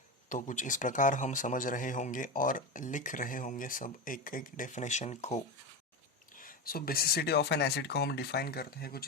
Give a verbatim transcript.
तो कुछ इस प्रकार हम समझ रहे होंगे और लिख रहे होंगे सब एक एक डेफिनेशन को। सो बेसिसिटी ऑफ एन एसिड को हम डिफाइन करते हैं कुछ